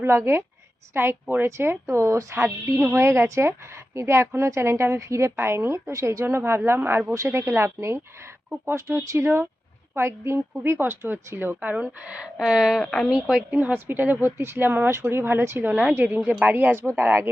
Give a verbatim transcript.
ব্লগে স্ট্রাইক পড়েছে, তো সাত দিন হয়ে গেছে কিন্তু এখনও চ্যানেলটা আমি ফিরে পাইনি। তো সেই জন্য ভাবলাম আর বসে থেকে লাভ নেই। খুব কষ্ট হচ্ছিল কয়েকদিন, খুবই কষ্ট হচ্ছিল, কারণ আমি কয়েকদিন হসপিটালে ভর্তি ছিলাম, আমার শরীর ভালো ছিল না। যেদিনকে বাড়ি আসবো তার আগে